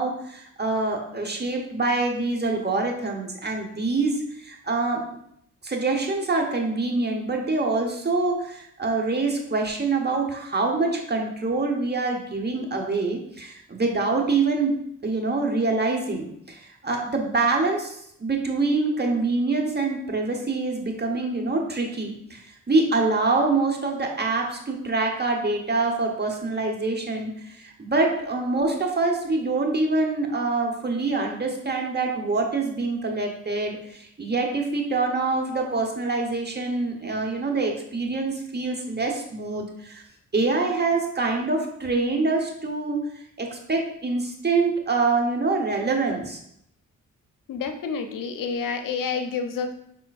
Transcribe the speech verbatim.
uh, shaped by these algorithms, and these uh, suggestions are convenient, but they also uh, raise question about how much control we are giving away without even you know realizing. Uh, the balance between convenience and privacy is becoming you know tricky. We allow most of the apps to track our data for personalization, but uh, most of us, we don't even uh, fully understand that what is being collected. Yet if we turn off the personalization, uh, you know the experience feels less smooth. A I has kind of trained us to expect instant, uh, you know, relevance. Definitely, A I A I gives a